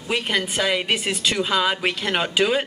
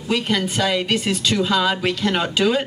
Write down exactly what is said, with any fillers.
We can say this is too hard, we cannot do it.